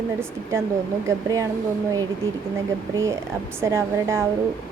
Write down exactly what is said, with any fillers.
എന്നൊരു സ്കിറ്റാന്ന് തോന്നുന്നു, ഗബ്രിയാണെന്ന് തോന്നുന്നു എഴുതിയിരിക്കുന്നത്. ഗബ്രി, അപ്സര അവരുടെ ആ ഒരു